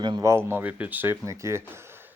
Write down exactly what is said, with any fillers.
Вал, нові підшипники,